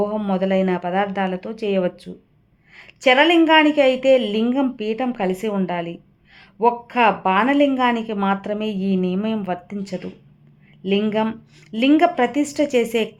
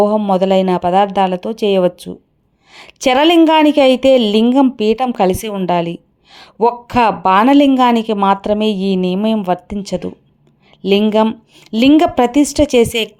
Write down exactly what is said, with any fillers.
లోహం మొదలైన పదార్థాలతో చేయవచ్చు. చరలింగానికి అయితే లింగం పీఠం కలిసి ఉండాలి. ఒక్క బాణలింగానికి మాత్రమే ఈ నియమం వర్తించదు. లింగం లింగ ప్రతిష్ఠ చేసే